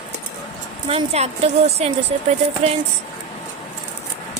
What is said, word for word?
మనం చాకుతో కోస్తే ఎంతసేపు అవుతుంది ఫ్రెండ్స్?